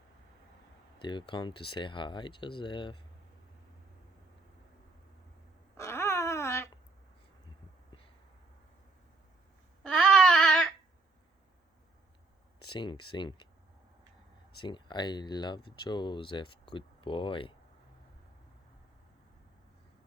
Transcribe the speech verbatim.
Do you come to say hi, Joseph? Ah. Ah. Sing, sing. Sing, I love Joseph, good boy.